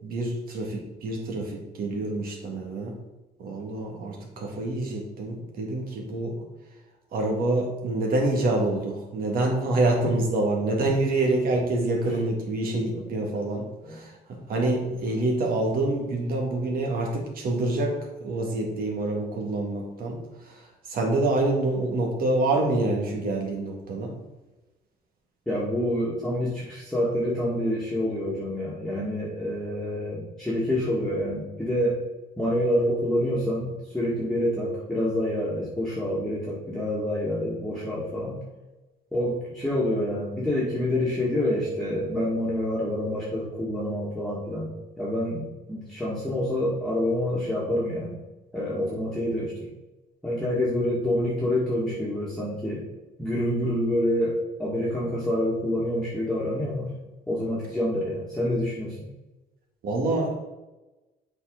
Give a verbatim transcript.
Bir trafik bir trafik geliyorum işten eve. Vallahi artık kafayı yiyecektim. Dedim ki bu araba neden icat oldu? Neden hayatımızda var? Neden yürüyerek herkes yakınındaki bir işe gitmiyor falan. Hani ehliyeti aldığım günden bugüne artık çıldıracak vaziyetteyim araba kullanmaktan. Sende de aynı no- nokta var mı yani şu geldiğin noktada? Ya bu tam bir çıkış saatleri tam bir şey oluyor hocam ya. Yani eee çilekeş oluyor yani. Bir de manuel araba kullanıyorsan sürekli bire tak, biraz daha ilerle, boşa al, bire tak, bir daha daha ilerle, boşa al falan. O şey oluyor yani. Bir de kimileri şey diyor ya işte ben manuel arabadan başka kullanamam falan filan. Ya ben şansım olsa arabama şey yaparım ya. E, otomatiğe dönüştürürüm. Sanki herkes böyle Dominic Toretto'ymuş gibi böyle sanki gürül gürül böyle Amerikan kasa araba kullanıyormuş gibi davranıyor ama otomatik candır ya. Sen ne düşünüyorsun? Valla